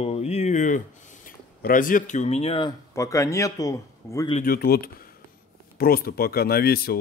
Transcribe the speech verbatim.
И розетки у меня пока нету. Выглядит вот просто пока навесил